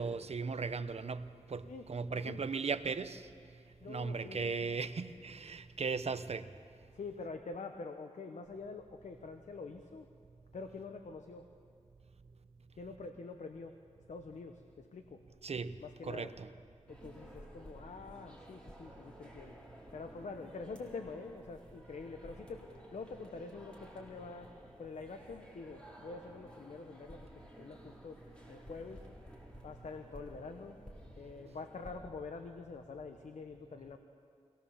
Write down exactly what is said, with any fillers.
seguimos regándola, ¿no? Por, como por ejemplo Emilia Pérez. No, hombre, qué, qué desastre. Sí, pero ahí te va, pero ok, más allá de lo... Ok, Francia lo hizo, pero ¿quién lo reconoció? ¿Quién lo, pre, quién lo premió? Estados Unidos, ¿me explico? Sí, correcto. Nada. Entonces es como, ah, sí, sí, sí, sí, sí. Pero pues bueno, interesante el tema, ¿eh? O sea, increíble, pero sí que luego te contaré sobre lo que tal me va con el live action, digo, voy a ser de los primeros en verlo, porque es justo el jueves, va a estar en todo el verano, eh, va a estar raro como ver a niños en la sala del cine viendo también la